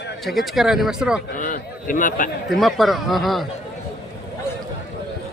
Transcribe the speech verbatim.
ಚಗಿಚ್ಕರ ನಿಮ್ಮ ಹೆಸರು? ತಿಮ್ಮಪ್ಪ. ತಿಮ್ಮಪ್ಪರು. ಹಾಂ ಹಾಂ